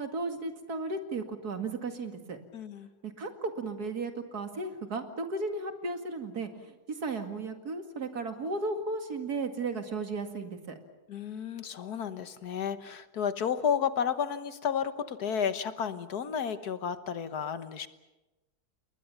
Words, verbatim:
同時で伝わるっていうことは難しいんです。うん。で、各国のメディアとか政府が独自に発表するので、時差や翻訳、それから報道方針でズレが生じやすいんです。うーん、そうなんですね。では、情報がバラバラに伝わることで、社会にどんな影響があった例があるんでしょう